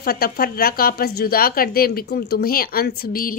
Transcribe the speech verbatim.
फतफर्रका आपस जुदा कर दे बिकुम तुम्हें अन सबीली